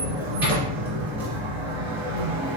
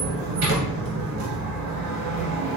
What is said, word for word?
(no speech)